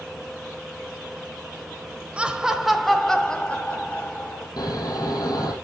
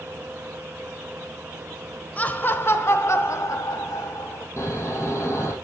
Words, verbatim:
(no speech)